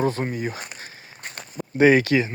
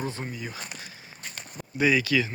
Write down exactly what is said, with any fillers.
розумію. Деякі